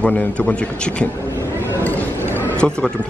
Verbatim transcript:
이번에는 두 번째 그 치킨 소스가 좀